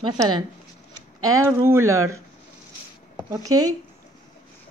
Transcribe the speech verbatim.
مثلا a ruler. اوكي